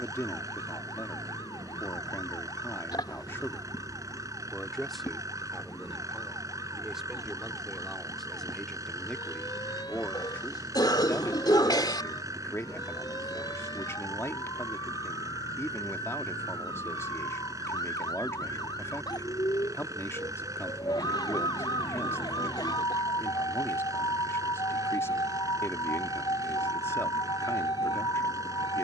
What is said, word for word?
A dinner without butter, or a cranberry pie without sugar, or a dress suit without a linen pile. You may spend your monthly allowance as an agent of iniquity or of truth. That is the great economic force which an enlightened public opinion, even without a formal association, can make in large measure effective. Combinations of complementary goods enhance the harmony. Inharmonious combinations decrease it. The rate of the income is itself a kind of production.